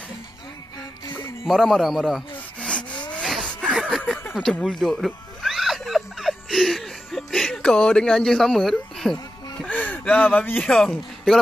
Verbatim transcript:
Marah-marah, marah. Macam bulldog tu. Kau dengan anjing sama tu. Dah, babi kau.